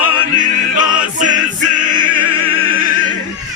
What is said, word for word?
Azizi